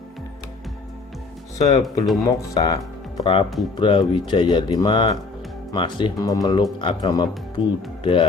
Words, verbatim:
Sebelum moksa, Prabu Brawijaya lima masih memeluk agama Buddha.